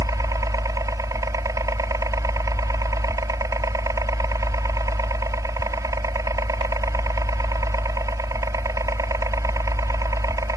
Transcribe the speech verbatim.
(no speech)